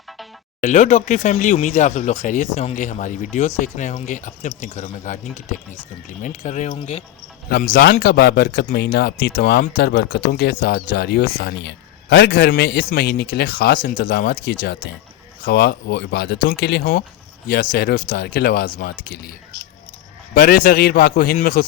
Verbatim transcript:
Hello डॉक्टरी family, उम्मीद है आप सब लोग खैरियत से होंगे। हमारी वीडियोस देख रहे होंगे, अपने अपने घरों में गार्डनिंग की टेक्निक्स को इम्प्लीमेंट कर रहे होंगे। रमज़ान का बाबरकत महीना अपनी तमाम तर बरकतों के साथ जारी और सानी है। हर घर में इस महीने के लिए ख़ास इंतज़ाम किए जाते हैं, ख्वा वो इबादतों के लिए हों या सहर इफ्तार के लवाज़मात के लिए। बर्रे सग़ीर पाक व हिंद में